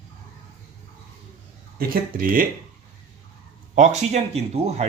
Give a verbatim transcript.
এক্ষেত্রে অক্সিজেন কিন্তু